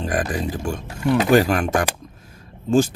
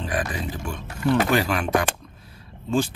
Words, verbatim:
nggak ada yang jebol. hmm. Wih mantap. Musti